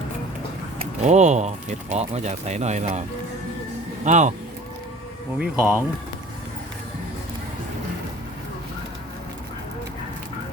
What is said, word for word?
โอ้เห็ดเพาะมาจากใส่หน่อยเนาะอ้าวมันมีของ